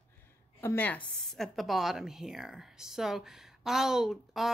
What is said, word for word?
a mess at the bottom here. So I'll, I'll